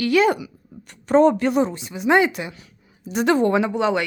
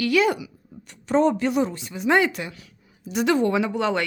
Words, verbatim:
І є про Білорусь, ви знаєте, здивована була, але